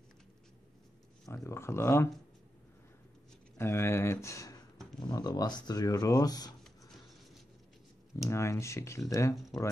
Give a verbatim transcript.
Hadi bakalım. Evet. Buna da bastırıyoruz. Yine aynı şekilde buraya